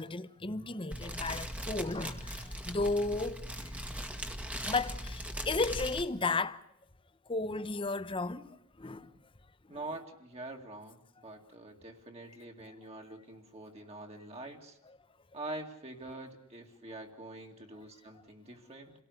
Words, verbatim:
little intimidated by a cold, though. But is it really that cold year round? Not year round, but uh, definitely when you are looking for the northern lights. I figured if we are going to do something different,